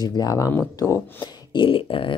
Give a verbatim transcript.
življavamo to ili e,